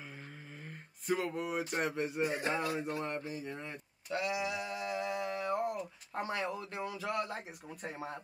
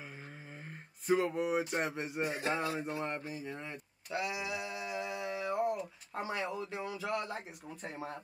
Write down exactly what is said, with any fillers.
Super Bowl championship, diamonds on my finger. Uh, oh, I might hold them on drugs like it's gonna take my